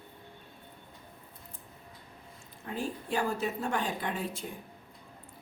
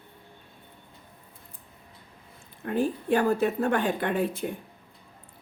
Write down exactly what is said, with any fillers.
आणि या मोत्यातनं बाहेर काढायची आहे.